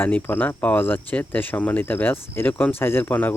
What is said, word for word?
রানী পোনা পাওয়া যাচ্ছে। তে সম্মানিত ব্যাস এরকম সাইজের পোনা